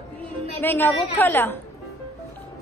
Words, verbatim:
Venga, búscala.